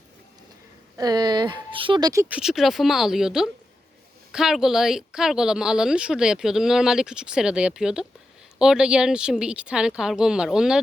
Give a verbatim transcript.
Ee, şuradaki küçük rafımı alıyordum. Kargola, kargolama alanını şurada yapıyordum. Normalde küçük serada yapıyordum. Orada yarın için bir iki tane kargom var. Onları